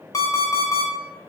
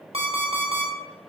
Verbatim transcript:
(no speech)